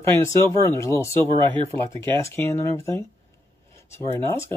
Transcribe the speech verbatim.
painted silver, and there's a little silver right here for like the gas can and everything. It's very nice.